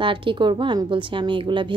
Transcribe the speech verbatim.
তার কি করব আমি বলছি আমি এগুলা